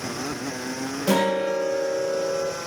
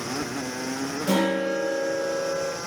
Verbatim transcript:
(no speech)